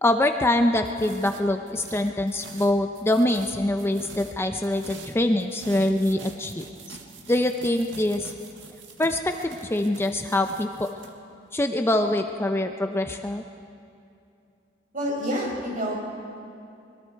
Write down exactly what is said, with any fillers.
Over time, that feedback loop strengthens both domains in a ways that isolated trainings rarely achieve. Do you think this perspective changes how people should evaluate career progression? Well, yeah, you know,